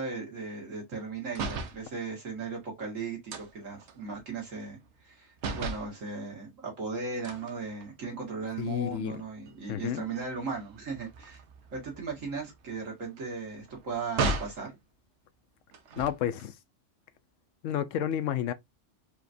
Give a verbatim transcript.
de, de, de Terminator, ese escenario apocalíptico que las máquinas se, bueno, se apoderan, ¿no? De, quieren controlar el mundo, ¿no? Y, y, uh-huh. y exterminar al humano. ¿Tú te imaginas que de repente esto pueda pasar? No, pues no quiero ni imaginar.